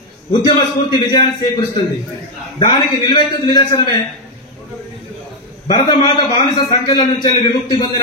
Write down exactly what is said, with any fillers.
ఉద్యమ స్ఫూర్తి విజయాన్ని చేకూరుస్తుంది. దానికి నిలువెత్తు నిదర్శనమే భరతమాత బానిస సంఖ్యల నుంచి విముక్తి పొందిన